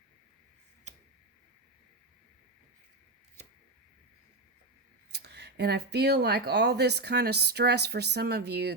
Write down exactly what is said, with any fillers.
And I feel like all this kind of stress for some of you,